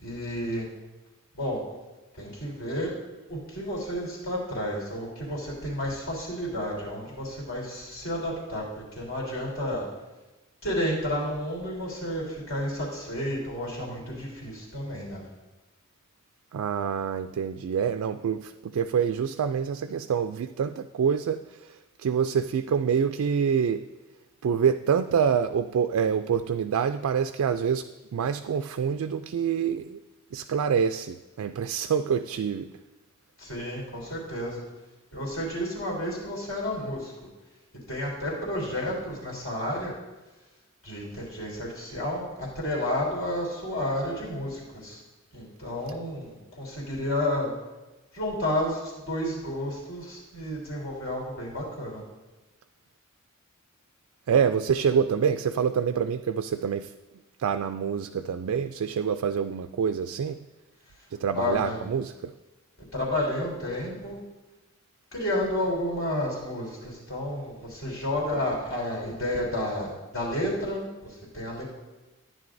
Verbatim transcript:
E, bom, tem que ver o que você está atrás, o que você tem mais facilidade, onde você vai se adaptar, porque não adianta querer entrar no mundo e você ficar insatisfeito ou achar muito difícil também, né? Ah, entendi. É, não, por- porque foi justamente essa questão. Eu vi tanta coisa que você fica meio que, por ver tanta opo- é, oportunidade, parece que às vezes mais confunde do que esclarece. A impressão que eu tive. Sim, com certeza. E você disse uma vez que você era músico. E tem até projetos nessa área de inteligência artificial atrelado à sua área de músicas. Então, conseguiria juntar os dois gostos e desenvolver algo bem bacana. É, você chegou também, que você falou também pra mim que você também tá na música também. Você chegou a fazer alguma coisa assim, de trabalhar com a Olha, música? eu trabalhei um tempo criando algumas músicas. Então, você joga a ideia da, da letra, você tem a, le-